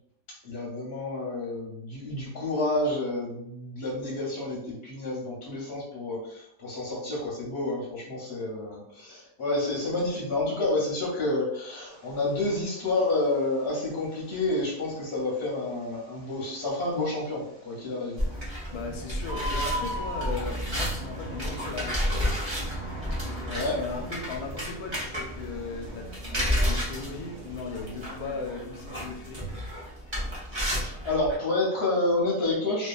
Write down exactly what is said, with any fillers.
Il y a vraiment euh, du, du courage, euh, de l'abnégation, elle était pugnace dans tous les sens pour, euh, pour s'en sortir, quoi. C'est beau, hein, franchement, c'est euh, ouais, c'est c'est magnifique. Mais en tout cas, ouais, c'est sûr que on a deux histoires euh, assez compliquées et je pense que ça va faire un, un beau, ça fera un beau champion, quoi qu'il arrive. Bah, c'est sûr. Et après, toi, euh, c'est en fait mon nom, c'est la Ouais. un peu par n'importe quoi, tu crois que la théorie, non, il y a deux fois, euh, plus que- Alors, pour être euh, honnête avec toi, je